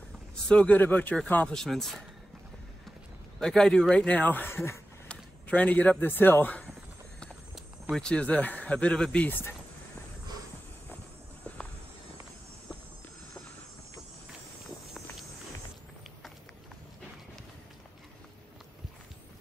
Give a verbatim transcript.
so good about your accomplishments, like I do right now, trying to get up this hill, which is a, a bit of a beast.